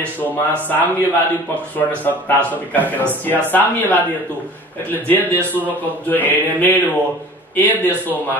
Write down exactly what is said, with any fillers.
દેશોમાં સામ્યવાદી પક્ષોને સત્તા છે, કારણ કે રશિયા સામ્યવાદી હતું એટલે જે દેશોનો કબજો એને મેળવો એ દેશોમાં